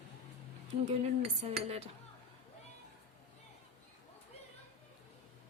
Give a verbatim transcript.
Gönül meseleleri.